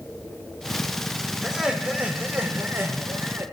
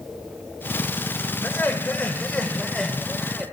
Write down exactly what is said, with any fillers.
(no speech)